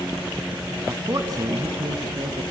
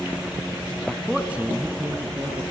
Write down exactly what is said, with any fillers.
A fourteen, he came together